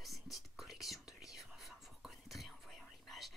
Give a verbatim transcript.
c'est une petite collection de livres, enfin vous reconnaîtrez en voyant l'image.